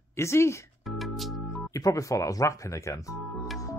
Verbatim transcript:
Is he? He probably thought I was rapping again.